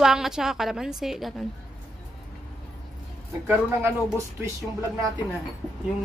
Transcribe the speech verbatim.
Tuwang at saka kalamansi, ganun. Nagkaroon ng ano, boss twist yung vlog natin ha. Yung